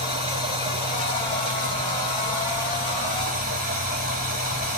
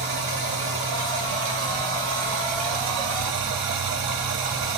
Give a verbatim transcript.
(no speech)